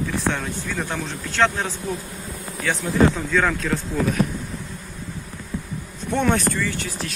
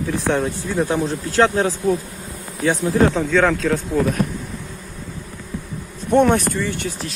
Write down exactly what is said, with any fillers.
Переставить. Видно, там уже печатный расплод. Я смотрел, там две рамки расплода. Полностью и частично.